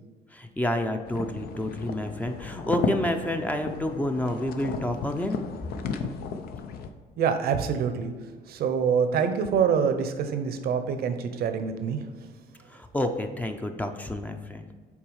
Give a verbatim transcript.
Yeah, yeah, totally, totally, my friend. Okay, my friend, I have to go now. We will talk again. Yeah, absolutely. So, thank you for uh, discussing this topic and chit chatting with me. Okay, thank you. Talk soon, my friend.